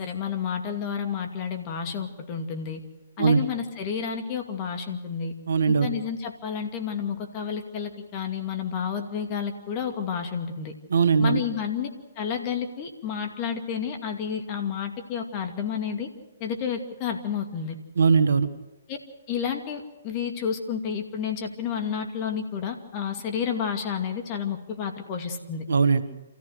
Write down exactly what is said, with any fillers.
సరే మన మాటల ద్వారా మాట్లాడే భాష ఒకటుంటుంది. అలాగే అవునండి. మన శరీరానికి ఒక భాష ఉంటుంది. అవునండి. ఇంకా అవును. నిజం చెప్పాలంటే మన ముఖ కవలికలకి కానీ, మన భావోద్వేగాలకు కూడా ఒక భాష ఉంటుంది. అవునండి. మనం అవును. ఇవన్నీ కలగలిపి మాట్లాడితేనే అది ఆ మాటకి ఒక అర్థం అనేది ఎదుటి వ్యక్తికి అర్థమవుతుంది. అవునండి. అవును. ఏ ఇలాంటివి చూసుకుంటే ఇప్పుడు నేను చెప్పిన వన్నాటిలోని కూడా ఆహ్, శరీర భాష అనేది చాలా ముఖ్య పాత్ర పోషిస్తుంది. అవునండి.